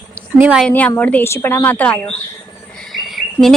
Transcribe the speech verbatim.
നീ വായോ, നീ അമ്മോട് ദേഷ്യപ്പെടാൻ മാത്രം ആയോ? നിന്നെ